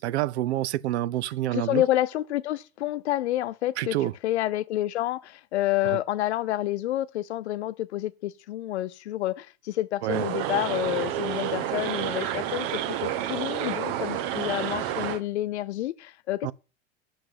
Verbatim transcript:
Pas grave, au moins on sait qu'on a un bon souvenir Ce l'un sont de des l'autre. relations plutôt spontanées, en fait, que tu Plutôt. crées avec les gens, Mmh heu, mh. en allant vers les autres et sans vraiment te poser de questions, heu, sur, heu, si cette personne Ouais. au départ, heu, c'est une bonne personne, une mauvaise personne. C'est plus au feeling, du coup, comme tu as mentionné l'énergie. Heu, qu'est-ce Hein.